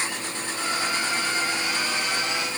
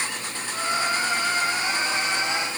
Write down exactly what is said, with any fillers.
(no speech)